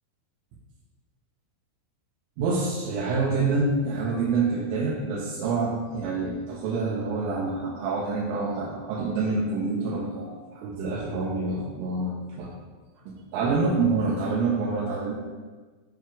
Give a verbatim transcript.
بص، هي حلوة جدا، هي حلوة جدا كبداية، بس اوعى يعني تاخدها اللي هو لا انا ه- هقعد هناك بقى وهقعد قدام الكمبيوتر وه- لحد اخر عمري بقى. ما لا، اتعلم لك مهارة، اتعلم لك مهارة، اتعلم.